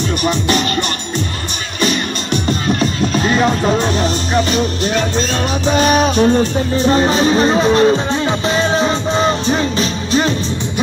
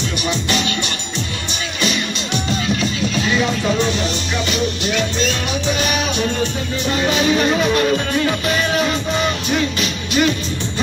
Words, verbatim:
Solo se me va a